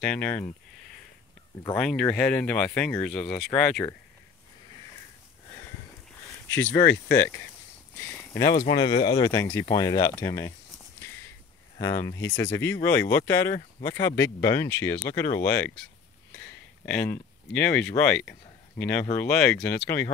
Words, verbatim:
stand there and grind your head into my fingers as I scratch her. She's very thick. And that was one of the other things he pointed out to me. Um, he says, have you really looked at her? Look how big boned she is. Look at her legs. And, you know, he's right. You know, her legs, and it's going to be hard